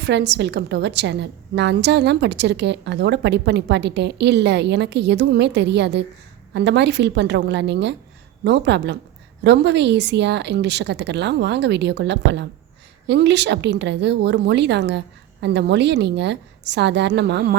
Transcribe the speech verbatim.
Friends, welcome to our channel. நான் அஞ்சாவது தான் படிச்சிருக்கேன், அதோட படிப்பை நிப்பாட்டிட்டேன், இல்லை எனக்கு எதுவுமே தெரியாது, அந்த மாதிரி ஃபீல் பண்ணுறவங்களா நீங்கள்? நோ ப்ராப்ளம், ரொம்பவே ஈஸியாக இங்கிலீஷை கற்றுக்கலாம். வாங்க வீடியோக்குள்ளே போகலாம். இங்கிலீஷ் அப்படின்றது ஒரு மொழி தாங்க. அந்த மொழியை நீங்கள் சாதாரணமாக